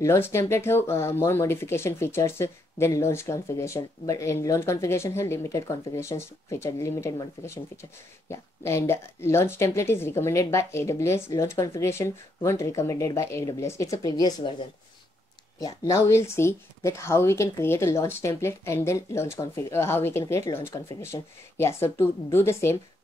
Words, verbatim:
Launch template है मोर modification features then launch configuration, but in launch configuration है limited configuration feature, limited modification feature या and launch template is recommended by A W S, launch configuration weren't recommended by A W S, it's a previous version. Yeah, now we'll see that how we can create a launch template and then launch config uh, how we can create launch configuration. Yeah, so to do the same,